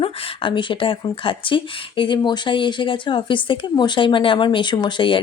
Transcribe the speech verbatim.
আমি সেটা এখন খাচ্ছি। এই যে মশাই এসে গেছে অফিস থেকে, মশাই মানে আমার মেসো মশাই আর